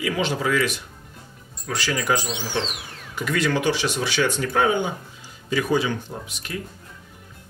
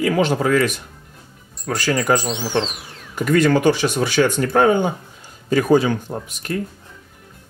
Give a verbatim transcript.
И можно проверить вращение каждого из моторов. Как видим, мотор сейчас вращается неправильно. Переходим в лапски.